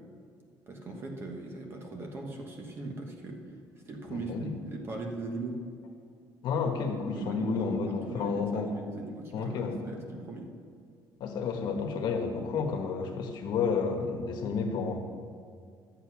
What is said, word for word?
Parce qu'en fait, euh, ils n'avaient pas trop d'attentes sur ce film, parce que c'était le premier film Ok. où ils parlaient des animaux. Ah, ok, du coup, ils se sont dit, oui, en mode, Dans on fait un. tous les dessins animés, des animaux qui Ok, parlent, ouais. Astérix, c'était le premier. Ah, ça, ouais, parce que maintenant, tu regardes, il y en a beaucoup, hein, comme, euh, je sais pas si tu vois, euh, des dessin animé pour